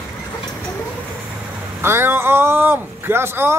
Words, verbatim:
Ayo Om, gas Om.